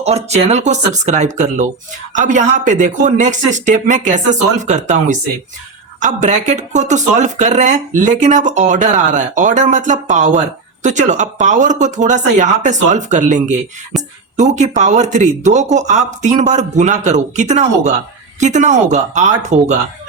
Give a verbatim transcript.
और चैनल को सब्सक्राइब कर लो। अब यहाँ पे देखो नेक्स्ट स्टेप में कैसे सॉल्व करता हूं इसे। अब ब्रैकेट को तो सॉल्व कर रहे हैं, लेकिन अब ऑर्डर आ रहा है, ऑर्डर मतलब पावर। तो चलो अब पावर को थोड़ा सा यहाँ पे सॉल्व कर लेंगे। टू की पावर थ्री, दो को आप तीन बार गुना करो, कितना होगा कितना होगा आठ होगा।